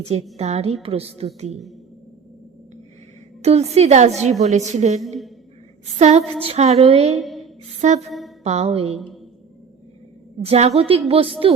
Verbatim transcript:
যে তারই প্রস্তুতি। তুলসীদাসজি বলেছিলেন, সব ছাড়োয়ে সব পাওয়ে। জাগতিক বস্তু